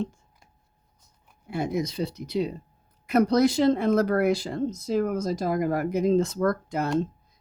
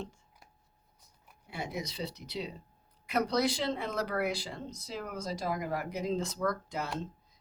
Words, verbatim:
and it's fifty-two. Completion and liberation. See, what was I talking about? Getting this work done